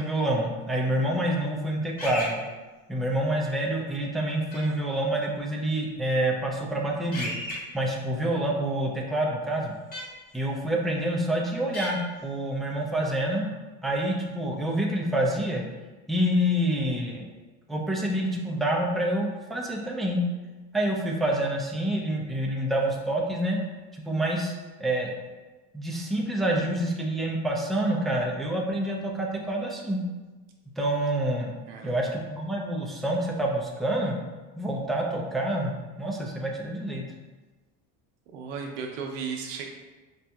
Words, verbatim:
violão. Aí meu irmão mais novo foi no teclado. E meu irmão mais velho, ele também foi no violão, mas depois ele é, passou para bateria. Mas tipo, o violão, o teclado no caso, eu fui aprendendo só de olhar o meu irmão fazendo. Aí tipo, eu vi o que ele fazia e eu percebi que tipo, dava para eu fazer também. Aí eu fui fazendo assim, ele, ele me dava os toques, né? Tipo, mas é, de simples ajustes que ele ia me passando, cara, eu aprendi a tocar teclado assim. Então, eu acho que por uma evolução que você está buscando, voltar a tocar, nossa, você vai tirar de letra. Oi, pior que eu vi isso, cheguei...